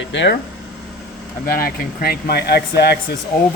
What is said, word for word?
right there. And then I can crank my x-axis over.